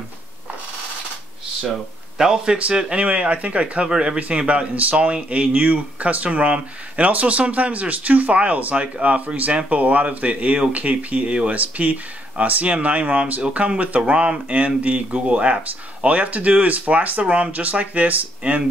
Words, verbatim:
So that will fix it. Anyway, I think I covered everything about installing a new custom ROM. And also sometimes there's two files, like uh, for example a lot of the A O K P, A O S P, uh, C M nine ROMs, it'll come with the ROM and the Google Apps. All you have to do is flash the ROM just like this, and